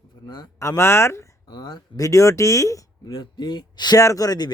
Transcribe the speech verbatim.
আমার ভিডিওটি শেয়ার করে দিবেন।